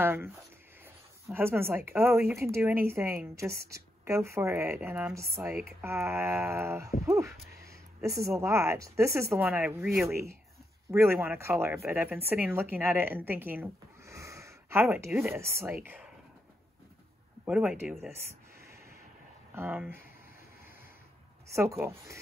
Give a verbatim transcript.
Um, my husband's like, oh, you can do anything. Just go for it. And I'm just like, uh, whew, this is a lot. This is the one I really, really want to color. But I've been sitting looking at it and thinking, how do I do this? Like, what do I do with this? Um, so cool.